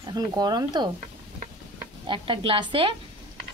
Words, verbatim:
এখন গরম তো একটা গ্লাসে